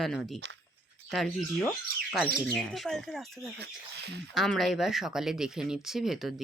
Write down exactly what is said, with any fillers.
নদী, তার ভিডিও কালকে নিয়ে আসবো। আমরা এবার সকালে দেখে নিচ্ছি ভেতর দিকে।